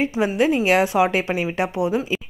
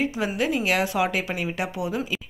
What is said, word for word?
Minute வந்து நீங்கள் சாட்டே பண்ணி விட்டால் போதும்.